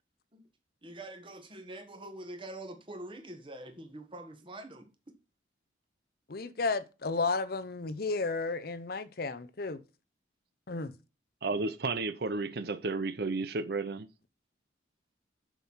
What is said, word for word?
You got to go to the neighborhood where they got all the Puerto Ricans at. You'll probably find them. We've got a lot of them here in my town, too. Oh, there's plenty of Puerto Ricans up there, Rico. You should right in.